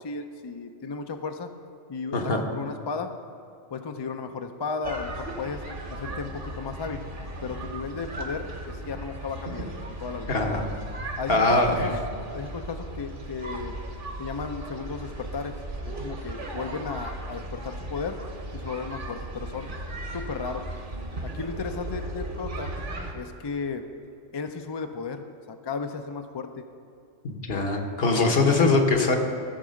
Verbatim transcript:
si, si tiene mucha fuerza y usas Ajá. una espada, puedes conseguir una mejor espada, a lo mejor puedes hacerte un poquito más hábil, pero tu nivel de poder ese ya nunca va a cambiar en todas las veces. Hay ah, casos que, que se llaman segundos despertares, es como que vuelven a, a despertar su poder y se vuelven más fuertes, pero son súper raros. Aquí lo interesante de Prota es que él sí sube de poder, o sea, cada vez se hace más fuerte. Ya, con razón eso es lo que saca.